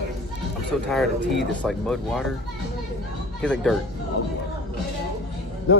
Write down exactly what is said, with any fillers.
I'm so tired of tea that's like mud water. Tastes like dirt. No.